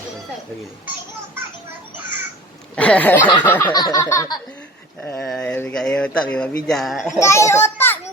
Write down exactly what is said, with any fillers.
Ay, may kaya otak, may mabija. Kaya otak.